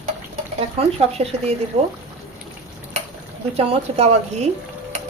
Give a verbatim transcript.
এখন সবশেষে দিয়ে দিব দু চামচ গাওয়া ঘি।